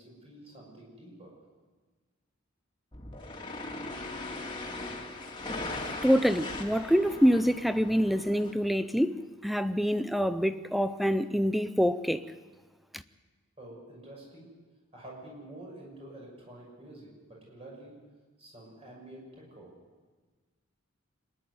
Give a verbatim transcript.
you feel something deeper. Totally. What kind of music have you been listening to lately? I have been a bit of an indie folk kick. Oh, interesting. I have been more into electronic music, particularly some ambient techno.